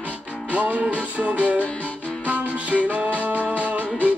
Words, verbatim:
梦속에 당신은